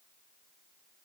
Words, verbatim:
(no speech)